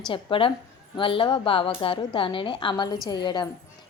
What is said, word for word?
చెప్పడం, వల్లభ బావగారు దానిని అమలు చేయడం.